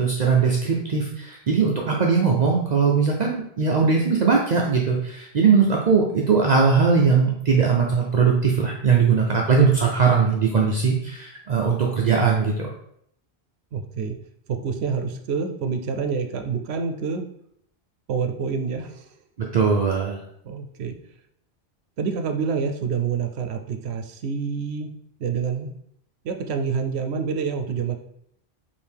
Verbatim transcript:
Secara deskriptif. Jadi untuk apa dia ngomong kalau misalkan ya audiensnya bisa baca gitu. Jadi menurut aku itu hal-hal yang tidak amat sangat produktif lah yang digunakan apalagi untuk sekarang di kondisi, eee, untuk kerjaan gitu. Oke, fokusnya harus ke pembicaranya ya, Kak, bukan ke PowerPoint-nya. Betul. Oke. Tadi Kakak bilang ya sudah menggunakan aplikasi dan dengan ya kecanggihan zaman beda ya waktu zaman